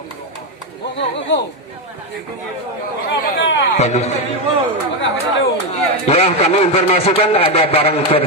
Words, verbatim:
Ya, kami informasikan ada barang